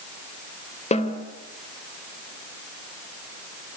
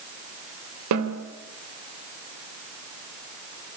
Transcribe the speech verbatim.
(no speech)